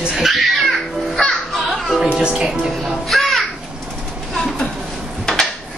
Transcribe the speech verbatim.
Just can't get it out. Or you just can't get it out.